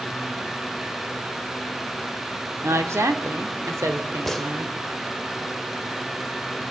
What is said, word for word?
Not exactly, I said with contempt.